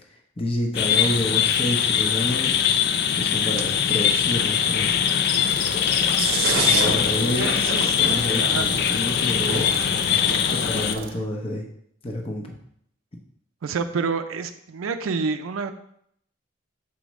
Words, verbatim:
Digita el audio o seis programas que son para producir todo desde ahí, de la compu. O sea, pero es, mira que una